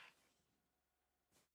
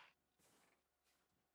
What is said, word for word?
(no speech)